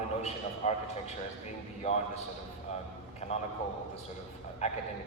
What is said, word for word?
The notion of architecture as being beyond the sort of um, canonical, the sort of uh, academic